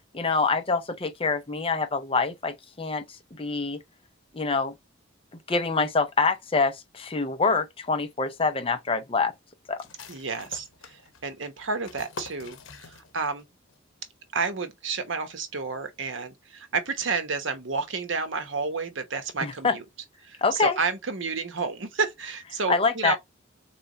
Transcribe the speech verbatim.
You know, I have to also take care of me. I have a life. I can't be, you know, giving myself access to work twenty-four seven after I've left. So, Yes. And and part of that too, um, I would shut my office door and I pretend as I'm walking down my hallway that that's my commute. So okay. I'm commuting home. I So, like you know, that.